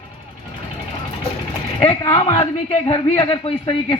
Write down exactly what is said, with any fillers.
एक आम आदमी के घर भी अगर कोई इस तरीके